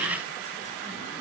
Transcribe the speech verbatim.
(no speech)